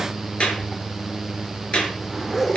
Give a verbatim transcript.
(no speech)